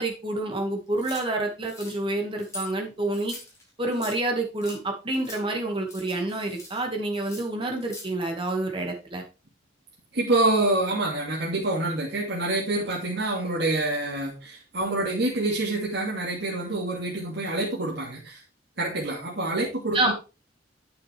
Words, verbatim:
கூடும். அவங்க பொருளாதாரத்துல கொஞ்சம் உயர்ந்திருக்காங்கன்னு தோணி, ஒரு மரியாதை கூடும். அப்படின்ற மாரி உங்களுக்கு ஒரு எண்ணம் இருக்கா? அத நீங்க வந்து உணர்ந்திருக்கீங்களா? ஏதாவது ஒரு இடத்துல? இப்போ ஆமாங்க. நான் கண்டிப்பா உணர்ந்திருக்கேன். இப்ப நெறைய பேர் பார்த்தீங்கன்னா, அவங்களுடைய அவங்களுடைய வீட்டு விசேஷத்துக்காக நெறைய பேர் வந்து ஒவ்வொரு வீட்டுக்கும் போய் அழைப்பு குடுப்பாங்க. கரெக்ட்டுங்களா? அப்போ அழைப்பு ஆ. குடுக்கும்